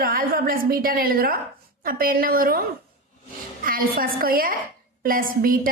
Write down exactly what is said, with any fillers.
Alpha plus பீட்டான்னு எழுதுறோம். அப்போ என்ன வரும்? Alpha square plus beta